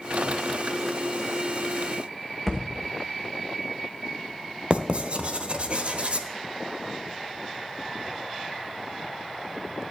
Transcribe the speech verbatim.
(no speech)